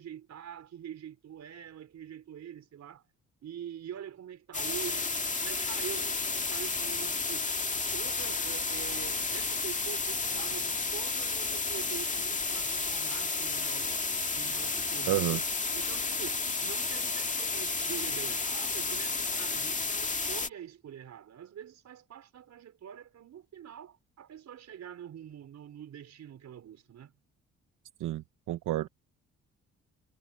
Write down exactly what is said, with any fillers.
rejeitar, que rejeitou ela, que rejeitou ele, sei lá. E, e olha como é que tá hoje. Mas, cara, eu vou falando que toda essa pessoa precisava de todas as outras rejeições para se tornar quem ela se tornou. Uhum. Então, tipo, não quer dizer que foi uma escolha deu errada, que necessariamente ela foi a escolha errada. Às vezes faz parte da trajetória para, no final, a pessoa chegar no rumo, no, no destino que ela busca, né? Sim, concordo.